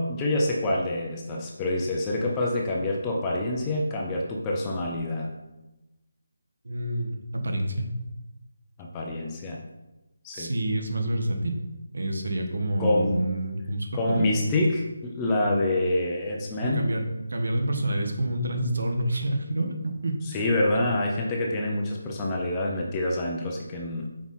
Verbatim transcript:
Yo ya sé cuál de estas, pero dice, ser capaz de cambiar tu apariencia, cambiar tu personalidad. Apariencia, sí. Como, como Mystique, la de X-Men. Sí, ¿verdad? Hay gente que tiene muchas personalidades metidas adentro, así que...